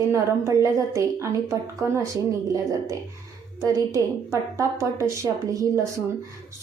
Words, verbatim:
ते नरम पडल्या जाते आणि पटकन असे निघल्या जाते. तर इथे पट्टापट अशी आपली ही लसूण